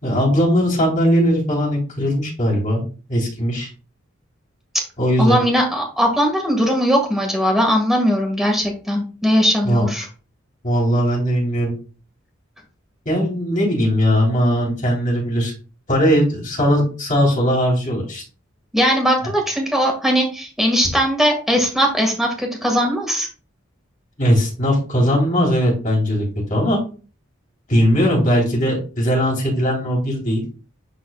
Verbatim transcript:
E, ablamların sandalyeleri falan hep kırılmış galiba. Eskimiş. O Allah'ım, yüzden yine a- ablanların durumu yok mu acaba? Ben anlamıyorum gerçekten. Ne val- yaşanıyor? vallahi ben de bilmiyorum. Ya ne bileyim ya, aman kendileri bilir. Parayı sağa, sağa sola harcıyorlar işte. Yani baktığında, çünkü o hani eniştemde esnaf esnaf kötü kazanmaz. Esnaf kazanmaz, evet, bence de kötü ama bilmiyorum, belki de bize lanse edilen o bir değil.